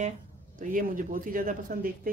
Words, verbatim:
तो ये मुझे बहुत ही ज़्यादा पसंद देखते